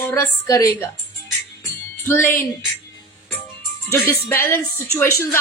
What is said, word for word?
रस करेगा। प्लेन जो डिसबैलेंस सिचुएशंस